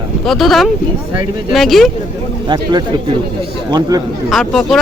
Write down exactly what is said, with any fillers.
কত দাম ম্যাগি? এক plate fifty rupees, one plate fifty. আর পকোড়া?